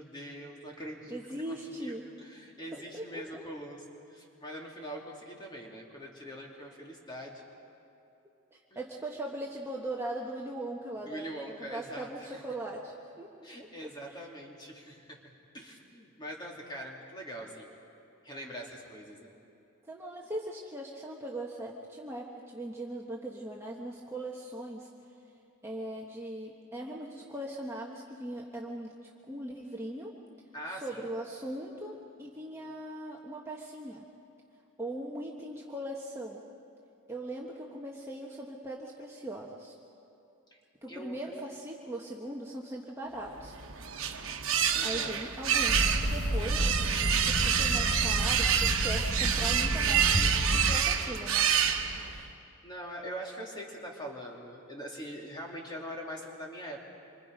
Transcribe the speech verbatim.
Deus, não acredito que você conseguiu. Existe. Existe mesmo o Colosso. Mas no final eu consegui também, né? Quando eu tirei, eu lembro que foi uma felicidade. É tipo achar o bilhete do- dourado do Willy Wonka lá, Do Willy da, Wonka, das fábricas de exato. chocolate. Exatamente. Mas, nossa, cara, é muito legal, assim, relembrar essas coisas, né? Você não, não sei se acho que, acho que você não pegou essa época. Tinha uma época que vendia nas bancas de jornais umas coleções é, de. Eram realmente os colecionáveis que vinha, eram tipo um livrinho Ah, sobre sim. o assunto e vinha uma pecinha ou um item de coleção. Eu lembro que eu comecei sobre pedras preciosas. Que o Eu. primeiro fascículo, o segundo, são sempre baratos. Aí vem alguns. Depois, você fica mais caro, você quer comprar e nunca mais comprar aquilo, né? Não, eu acho que eu sei o que você tá falando. Eu, Assim, realmente já não era mais tanto da minha época.